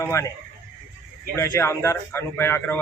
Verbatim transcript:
इवड्याचे आमदार अनुभाई अग्रवाल